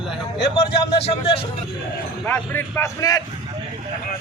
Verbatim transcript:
এরপর যে আমাদের সামনে পাঁচ মিনিট পাঁচ মিনিট